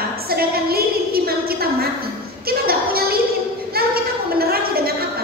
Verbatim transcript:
sedangkan lilin iman kita mati. Kita nggak punya lilin, lalu kita mau menerangi dengan apa?